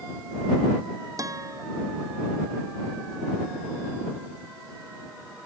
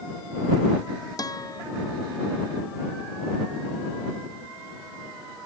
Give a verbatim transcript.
(no speech)